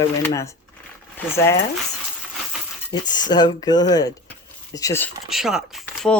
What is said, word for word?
in my pizzazz. It's so good. It's just chock full